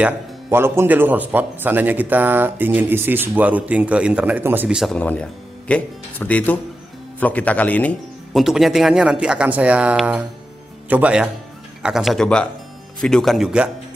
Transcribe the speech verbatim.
Ya, walaupun jalur hotspot, seandainya kita ingin isi sebuah routing ke internet itu masih bisa teman-teman ya. Oke, seperti itu vlog kita kali ini. Untuk penyetingannya nanti akan saya coba ya, akan saya coba videokan juga.